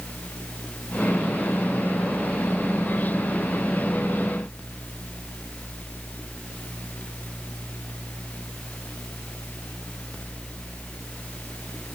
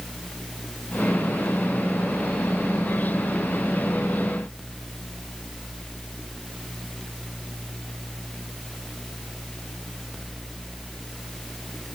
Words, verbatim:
(no speech)